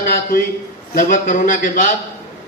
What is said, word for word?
हुई लगभग कोरोना के बाद